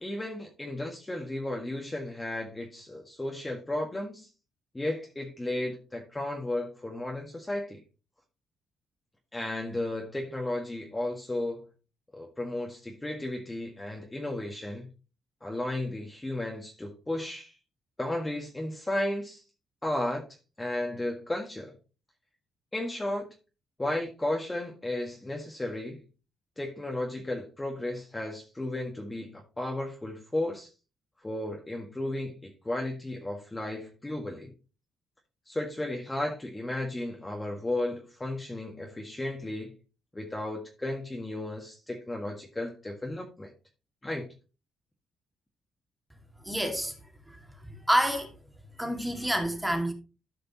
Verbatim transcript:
Even the Industrial Revolution had its uh, social problems, yet it laid the groundwork for modern society. And uh, technology also uh, promotes the creativity and innovation, allowing the humans to push boundaries in science, art, and uh, culture. In short, while caution is necessary, technological progress has proven to be a powerful force for improving equality of life globally. So it's very hard to imagine our world functioning efficiently without continuous technological development. Right? Yes, I completely understand you.